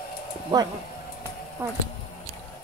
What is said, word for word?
What? What?